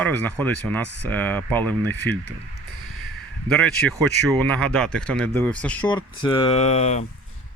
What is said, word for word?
знаходиться у нас паливний фільтр. До речі, хочу нагадати, хто не дивився шорт,